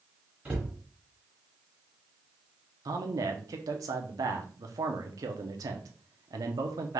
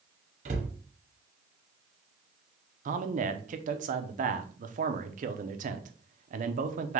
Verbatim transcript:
Tom and Ned kicked outside the bat the farmer had killed in their tent, and then both went back